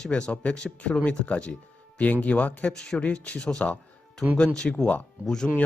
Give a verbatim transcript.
백십에서 백십 킬로미터까지 비행기와 캡슐이 치솟아 둥근 지구와 무중력